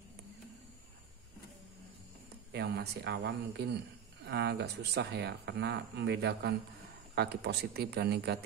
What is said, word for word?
Yang masih awam mungkin agak susah ya, karena membedakan kaki positif dan negatif